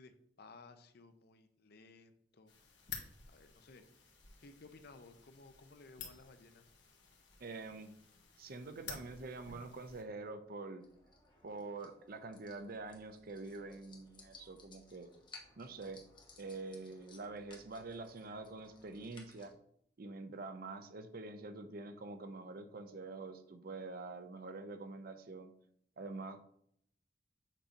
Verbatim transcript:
despacio, muy lento. A ver, no sé, ¿qué, qué opinás vos? ¿Cómo, cómo le veo a las ballenas? Eh, siento que también serían buenos consejeros por, por la cantidad de años que viven y eso, como que, no sé, eh, la vejez va relacionada con experiencia y mientras más experiencia tú tienes, como que mejores consejos tú puedes dar, mejores recomendaciones. Además,